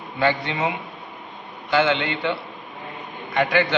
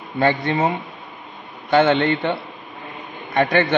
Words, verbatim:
maximum काय झालं इथं अट्रॅक्ट